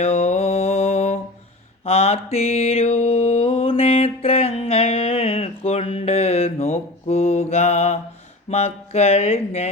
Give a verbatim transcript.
ആ തിരുനേത്രങ്ങൾ കൊണ്ട് നോക്കുക മക്കൾ